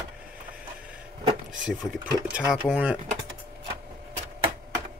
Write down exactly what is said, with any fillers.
See if we could put the top on it.